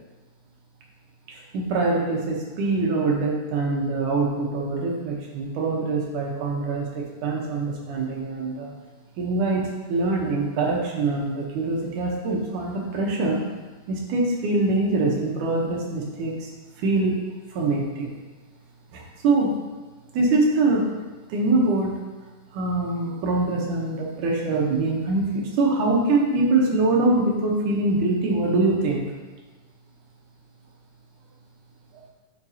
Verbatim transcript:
It prioritizes speed over depth and uh, output over reflection, progress by contrast, expands understanding, and uh, invites learning, correction, and the curiosity as well. So, under pressure, mistakes feel dangerous. In progress, mistakes feel formative. So, this is the thing about um, progress and pressure being confused. So, how can people slow down without feeling guilty? What do you think?